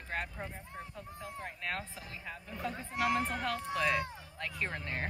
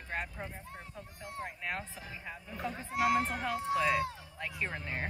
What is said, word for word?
grad program for public health right now, so we have been focusing on mental health, but like here and there.